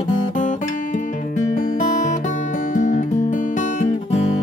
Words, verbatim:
(no speech)